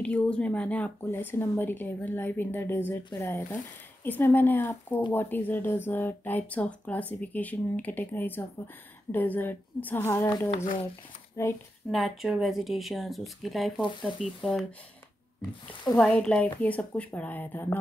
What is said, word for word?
Videos में मैंने आपको lesson number eleven life in the desert पढ़ाया था। इसमें मैंने आपको what is a desert, types of classification, categories of desert, Sahara desert, right, natural vegetations, उसकी life of the people, wild life, ये सब कुछ पढ़ाया था ना।